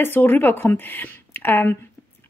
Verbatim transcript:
so rüberkommt. Ähm,